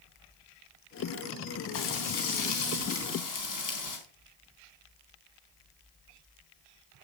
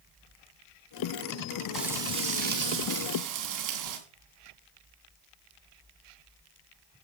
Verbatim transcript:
(no speech)